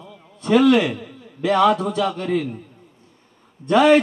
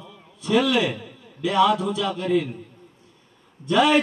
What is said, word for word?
છેલ્લે બે હાથ ઊંચા કરીને જય